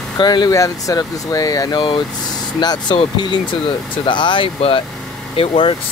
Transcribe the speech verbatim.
Currently we have it set up this way. I know it's not so appealing to the to the eye, but it works.